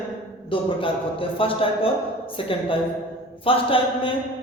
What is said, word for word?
दो प्रकार होते हैं, फर्स्ट टाइप और सेकेंड टाइप। फर्स्ट टाइप में